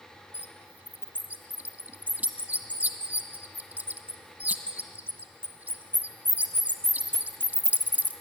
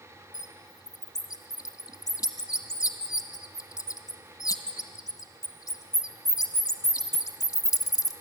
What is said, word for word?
(no speech)